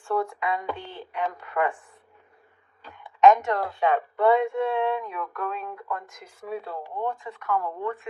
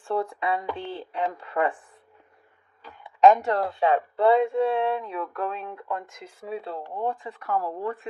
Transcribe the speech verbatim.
Swords and the Empress. End of that burden. You're going on to smoother waters, calmer waters.